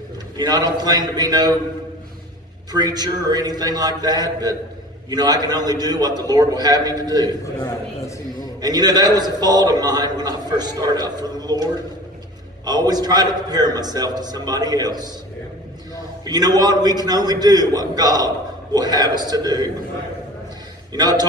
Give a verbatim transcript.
You know, I don't claim to be no preacher or anything like that, but, you know, I can only do what the Lord will have me to do. And, you know, that was a fault of mine when I first started out for the Lord. I always try to compare myself to somebody else. But you know what? We can only do what God will have us to do. You know, I told